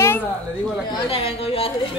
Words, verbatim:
Le digo a la que...